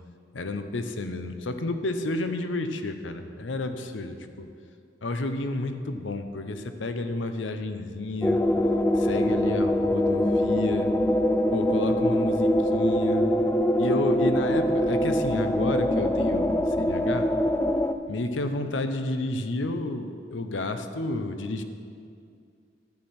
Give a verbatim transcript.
Era no P C mesmo. Só que no P C eu já me divertia, cara. Era absurdo, tipo. É um joguinho muito bom, porque você pega ali uma viagenzinha, segue ali a rodovia, pô, coloca uma musiquinha. E eu, e na época, é que assim, agora que eu tenho C N H, meio que a vontade de dirigir eu, eu gasto, eu dirijo